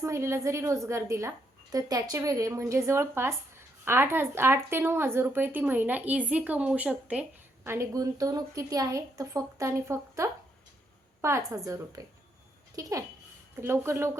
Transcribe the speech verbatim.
महिलेला जरी रोजगार दिला तर त्याचे वेगळे, म्हणजे जवळपास आठ हज आठ ते नऊ हजार रुपये ती महिना इझी कमवू शकते. आणि गुंतवणूक किती आहे तर फक्त आणि फक्त पाच हजार रुपये. ठीक आहे, तर लवकर लवकर